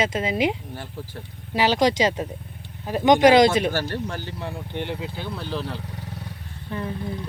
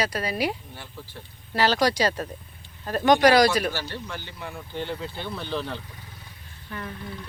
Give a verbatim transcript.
చేస్తుందండి? నెలకు వచ్చేస్తుంది, అదే ముప్పై రోజులు మళ్ళీ మనం ట్రేలో పెట్టాక మళ్ళీ నెలకు.